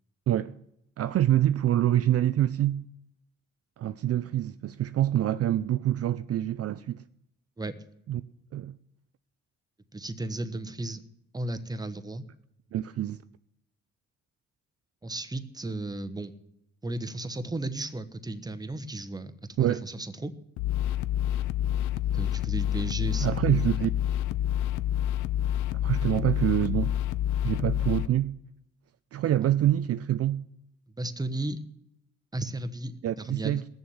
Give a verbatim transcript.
Ouais. Après, je me dis pour l'originalité aussi, un petit Dumfries, parce que je pense qu'on aura quand même beaucoup de joueurs du P S G par la suite. Ouais, Donc, euh, le petit Denzel Dumfries en latéral droit. Dumfries. Ensuite, euh, bon, pour les défenseurs centraux, on a du choix côté Inter Milan, vu qu'ils jouent à, à trois Ouais. défenseurs centraux. Que du côté du P S G, c'est Après, je vais... Après, je te mens pas que, bon, j'ai pas tout retenu. Je crois qu'il y a Bastoni qui est très bon. Bastoni, Acerbi, Il y a Darmian. Piszczek.